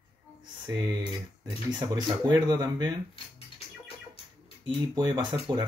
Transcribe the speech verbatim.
se desliza por esa cuerda también y puede pasar por